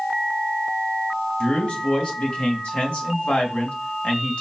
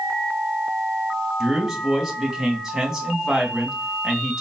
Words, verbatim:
Drew's voice became tense and vibrant, and he